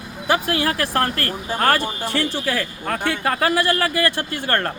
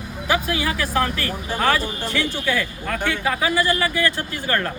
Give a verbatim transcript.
तब से यहाँ के शांति आज छीन चुके हैं। आखिर काका नजर लग गए छत्तीसगढ़ ला।